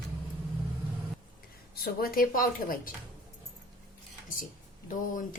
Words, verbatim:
सोबत हे पाव ठेवायचे असे दोन